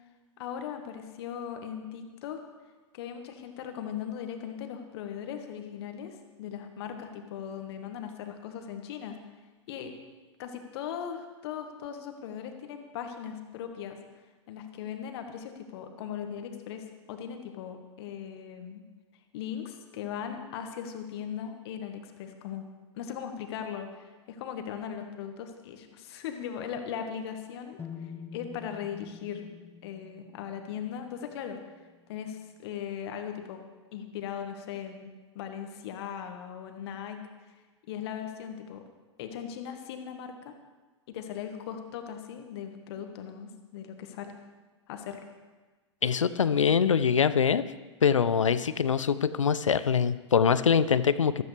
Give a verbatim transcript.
Ahora me apareció en TikTok que había mucha gente recomendando directamente los proveedores originales de las marcas, tipo donde mandan a hacer las cosas en China. Y casi todos, todos, todos esos proveedores tienen páginas propias en las que venden a precios tipo como los de AliExpress, o tienen tipo eh, links que van hacia su tienda en AliExpress. Como, no sé cómo explicarlo. Es como que te mandan los productos ellos. Tipo, la, la aplicación es para redirigir eh, a la tienda. Entonces, claro, tenés eh, algo tipo inspirado, no sé, Balenciaga o Nike, y es la versión tipo hecha en China sin la marca, y te sale el costo casi del producto nomás, de lo que sale hacerlo. Eso también lo llegué a ver, pero ahí sí que no supe cómo hacerle. Por más que le intenté, como que